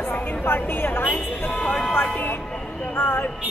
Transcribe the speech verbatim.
second party alliance with a third party uh,